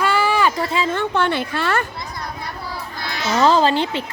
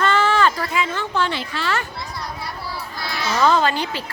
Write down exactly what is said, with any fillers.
ค่ะตัวแทนห้องปอไหนคะอ๋อวันนี้ปิด